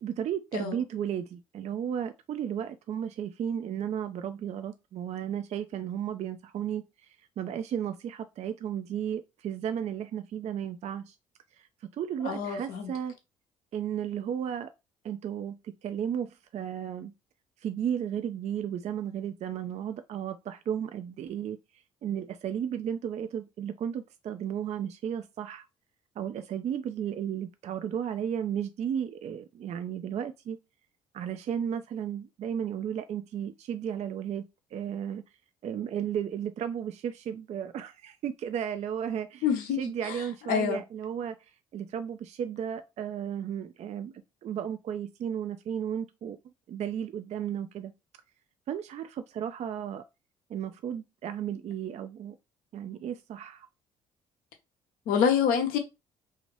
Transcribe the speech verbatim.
بطريقة آه. تربية ولادي، اللي هو طول الوقت هُم شايفين إن أنا باربّي غلط، وأنا شايفة إن هُم بينصحوني ما بقاش النصيحة بتاعتهم دي في الزمن اللي إحنا فيه ده ما ينفعش، فطول الوقت آه حاسة فهمتِك. إن اللي هو أنتم بتتكلموا في في جيل غير الجيل وزمن غير الزمن، وأقعد أوضّح لهم قد إيه إن الأساليب اللي أنتم بقيتوا اللي كنتم بتستخدموها مش هي الصح، أو الأساليب ال اللي بتعرضوها عليَّ مش دي آآ يعني دلوقتي علشان مثلًا دايمًا يقولوا لي: "لأ أنتِ شدّي على الولاد." آآ آمم اللي اللي اتربوا بالشبشب كده اللي هو شدّي عليهم شوية، أيوه. اللي هو اللي اتربوا بالشدة آمم آآ بقوا كويسين ونافعين وأنتم دليل قدّامنا وكده. فمش عارفة بصراحة المفروض أعمل إيه، أو يعني إيه الصح؟ والله هو أنتِ